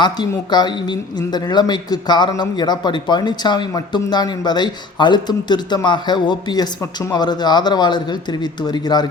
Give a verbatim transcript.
அதிமுக இந்த நிலைமைக்கு காரணம் எடப்பாடி பழனிசாமி மட்டும்தான் என்பதை அழுத்தம் திருத்தமாக ஓபிஎஸ் மற்றும் அவரது ஆதரவாளர்கள் தெரிவித்து வருகிறார்கள்.